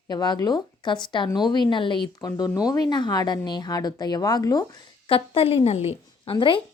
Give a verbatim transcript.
ಯಾವಾಗಲೂ ಕಷ್ಟ ನೋವಿನಲ್ಲೇ ಇದ್ಕೊಂಡು ನೋವಿನ ಹಾಡನ್ನೇ ಹಾಡುತ್ತಾ ಯಾವಾಗಲೂ ಕತ್ತಲಿನಲ್ಲಿ ಅಂದರೆ